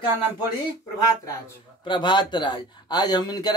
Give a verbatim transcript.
का नाम पड़ी प्रभात राज। प्रभात राज। आज हम इनका